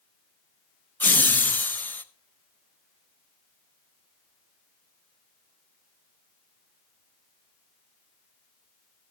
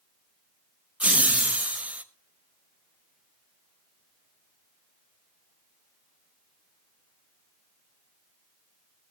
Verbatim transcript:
(no speech)